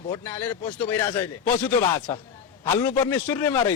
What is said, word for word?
vote नहालेर pasta भइरहेछ अहिले पछुतो भएको छ हाल्नुपर्ने सूर्यमा